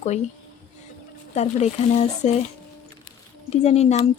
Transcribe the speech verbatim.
কই। তারপরে এখানে আছে এটি জানি নাম